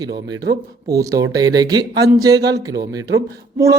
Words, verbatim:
കിലോമീറ്ററും പൂത്തോട്ടയിലേക്ക് അഞ്ചേകാൽ കിലോമീറ്ററും മുള